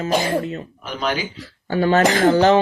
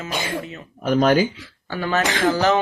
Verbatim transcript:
பண்ண முடியும். அது மாதிரி அந்த மாதிரி நல்லா